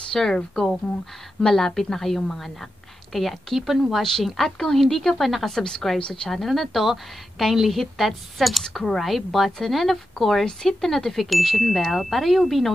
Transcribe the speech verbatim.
serve kung malapit na kayong mga anak. Kaya keep on watching. At kung hindi ka pa nakasubscribe sa channel na to, kindly hit that subscribe button and of course, hit the notification bell para you'll be notified